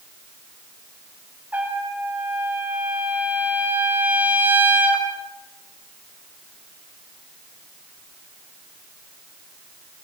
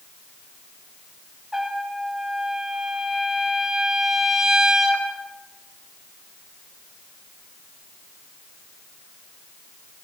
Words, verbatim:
(no speech)